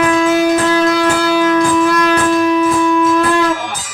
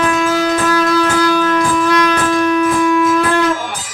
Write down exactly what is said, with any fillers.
(no speech)